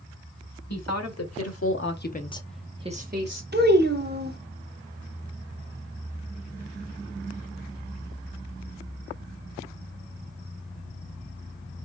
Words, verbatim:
He thought of the pitiful occupant. His face...